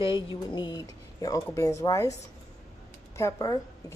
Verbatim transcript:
Today you would need your Uncle Ben's rice, pepper,